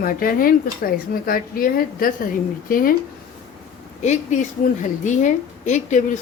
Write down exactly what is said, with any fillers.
टमाटर है, इनको स्लाइस में काट लिया है। दस हरी मिर्चें हैं, एक टीस्पून हल्दी है, एक टेबल